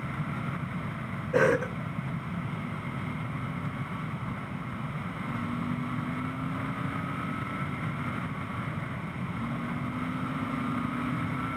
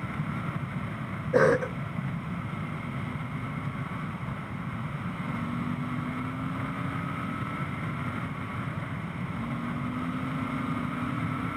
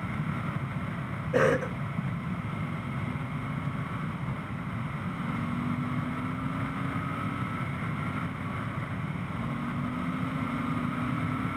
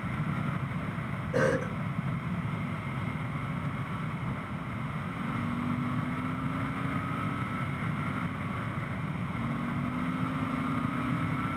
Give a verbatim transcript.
(no speech)